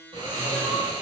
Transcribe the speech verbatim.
(no speech)